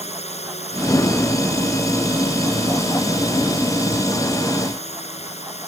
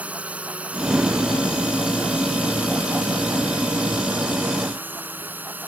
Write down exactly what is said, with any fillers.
(no speech)